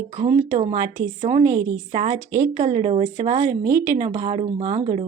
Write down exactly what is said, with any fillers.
ઘૂમતો માથે સોનેરી સાજ, એકલડો અસવાર મીટ ન ભાડું માંગડો।